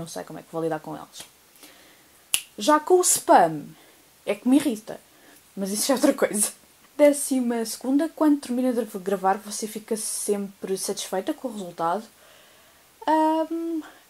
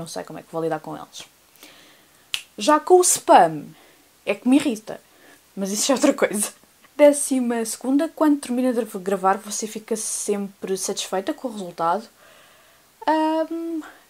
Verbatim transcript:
não sei como é que vou lidar com eles. Já com o spam, é que me irrita. Mas isso é outra coisa. Décima segunda, quando termina de gravar, você fica sempre satisfeita com o resultado. Um,